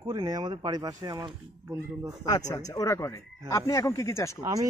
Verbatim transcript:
করি না, আমাদের বাড়ির পাশে আমার বন্ধু বন্ধু আছে। আচ্ছা আচ্ছা, ওরা করে। আপনি এখন কি কি চাষ করেন? আমি